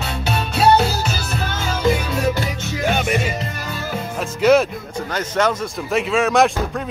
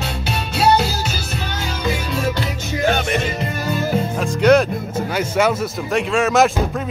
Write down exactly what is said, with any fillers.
Yeah, baby. That's good. That's a nice sound system. Thank you very much for the preview.